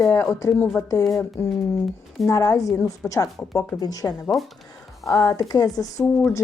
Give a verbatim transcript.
отримувати м, наразі, ну спочатку, поки він ще не вовк, а, таке засудження